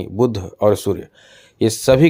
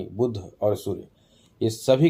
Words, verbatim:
बुध और सूर्य, ये सभी